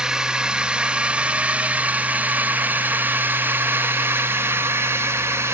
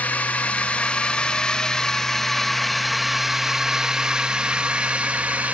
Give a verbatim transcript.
(no speech)